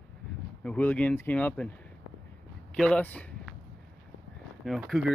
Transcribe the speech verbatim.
know, hooligans came up and killed us. You know, cougars.